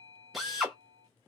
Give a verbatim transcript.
(no speech)